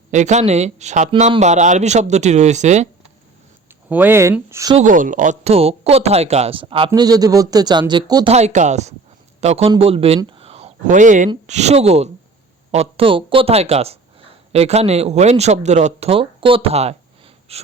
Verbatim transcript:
এখানে সাত নাম্বার আরবি শব্দটি রয়েছে ওয়েন শুগল, অর্থ কোথায় কাজ। আপনি যদি বলতে চান যে কোথায় কাজ, তখন বলবেন ওয়েন শুগল, অর্থ কোথায় কাজ। এখানে ওয়েন শব্দের অর্থ কোথায়।